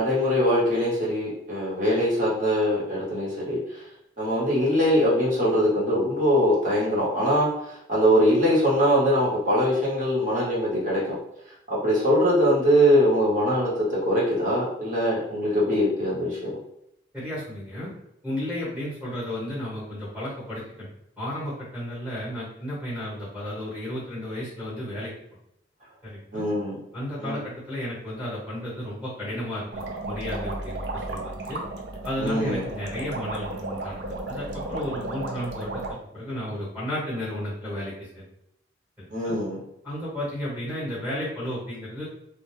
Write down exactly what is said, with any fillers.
நடைமுறை வாழ்க்கையிலயும் சரி, அ வேலை சார்ந்த இடத்துலயும் சரி, நம்ம வந்து இல்லை அப்படின்னு சொல்றதுக்கு வந்து ரொம்ப தயங்குறோம். ஆனா, அந்த ஒரு இல்லை சொன்னா வந்து நமக்கு பல விஷயங்கள் மன நிம்மதி கிடைக்கும். அப்படி சொல்றது வந்து உங்க மன அழுத்தத்த குறைக்குதா? இல்ல உங்களுக்கு எப்படி இருக்கு அந்த விஷயம்? சரியா சொன்னீங்க. இல்லை அப்படின்னு சொல்றத வந்து நாம கொஞ்சம் பழக்கப்படுத்திக்கணும். ஆரம்ப கட்டங்கள்ல நான் சின்ன பையனா இருந்தப்ப, அதாவது ஒரு இருபத்தி இரண்டு வயசுல வந்து வேலைக்கு போனேன். சரிங்களா? ம். அந்த ம். காலகட்டத்தில எனக்கு வந்து அத பண்றது ரொம்ப கடினமா இருந்துச்சு. முடியாது அப்படிங்கிறத சொல்றதுக்கு. அதனால எனக்கு ம். நெறைய மன அழுத்தம் உண்டானது. அதற்கப்புறம் ஒரு மூன்று, நான்கு வருடத்திற்கு பிறகு நான் ஒரு பன்னாட்டு நிறுவனத்தில வேலைக்கு சேர்ந்தேன். சரிங்களா? ம். அங்க பார்த்தீங்க அப்படின்னா, இந்த வேலை பளு அப்படிங்கிறது